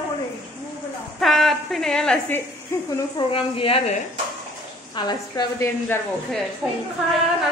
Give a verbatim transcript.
थाब फैनाय आलासि खुनु प्रग्राम गैया आरो आलासिफ्राबो डेन्जार बावसो संखा